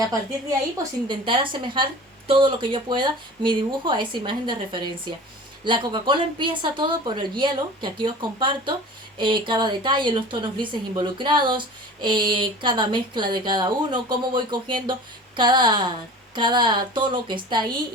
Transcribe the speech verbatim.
A partir de ahí, pues intentar asemejar todo lo que yo pueda mi dibujo a esa imagen de referencia. La Coca-Cola empieza todo por el hielo, que aquí os comparto, eh, cada detalle, los tonos grises involucrados, eh, cada mezcla de cada uno, cómo voy cogiendo cada, cada tono que está ahí